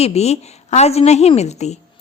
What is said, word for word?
भी आज नहीं मिलती।